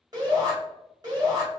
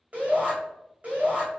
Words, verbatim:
(no speech)